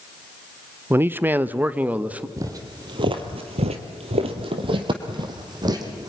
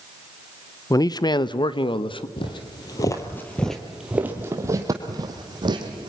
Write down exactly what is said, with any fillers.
When each man is working on the